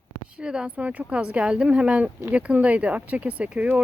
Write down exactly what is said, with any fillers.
Şile'den sonra çok az geldim. Hemen yakındaydı Akçakese köyü.